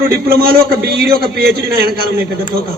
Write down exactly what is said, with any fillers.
డిప్లొమాలో ఒక బీఈడీ ఒక పిహెచ్డీ నా వెనకాల ఉన్నాయి పెద్ద తోక.